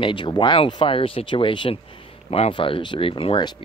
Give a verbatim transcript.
major wildfire situation. Wildfires are even worse